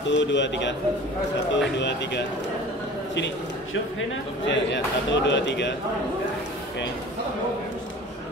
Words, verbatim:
Satu, dua, tiga. Satu, dua, tiga. Sini. Ya, ya. Satu, dua, tiga. Oke.